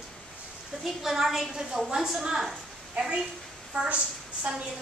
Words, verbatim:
The people in our neighborhood go once a month, every first Sunday in the